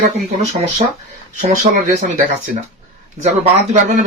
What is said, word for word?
এরকম কোনো সমস্যা সমস্যা হলো ড্রেস আমি দেখাচ্ছি না, যারা বানাতে পারবে না